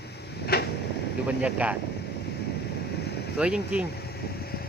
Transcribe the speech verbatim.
ดูบรรยากาศสวยจริงๆ